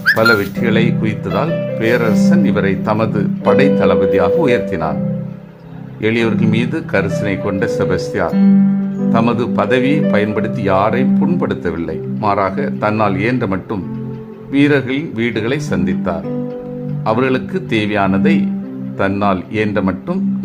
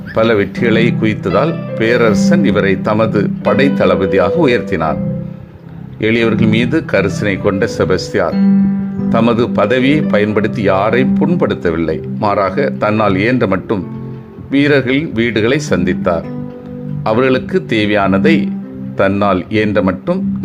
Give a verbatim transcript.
பல வெற்றிகளை குவித்ததால் பேரரசன் இவரை தமது படை தளபதியாக உயர்த்தினார். எளியவர்கள் மீது கரிசனை கொண்ட செபஸ்தியார் தமது பதவியை பயன்படுத்தி யாரையும் புண்படுத்தவில்லை. மாறாக தன்னால் இயன்ற மட்டும் வீரர்களின் வீடுகளை சந்தித்தார். அவர்களுக்கு தேவையானதை தன்னால் இயன்ற மட்டும்